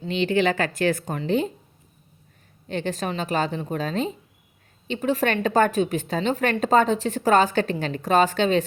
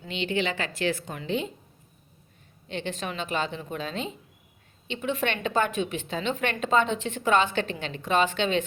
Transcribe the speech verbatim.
నీట్గా ఇలా కట్ చేసుకోండి ఎక్స్ట్రా ఉన్న క్లాత్ని కూడా. ఇప్పుడు ఫ్రంట్ పార్ట్ చూపిస్తాను. ఫ్రంట్ పార్ట్ వచ్చేసి క్రాస్ కటింగ్ అండి, క్రాస్గా వేసుకోండి.